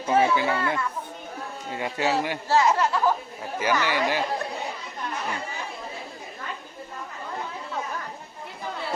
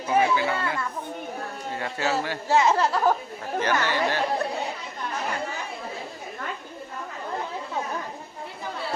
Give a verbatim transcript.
พ่อแม่พี่น้องเนี่ยนี่กระเทียมเนี่ยกระเทียมเนี่ย